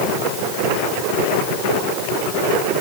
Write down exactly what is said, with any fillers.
(no speech)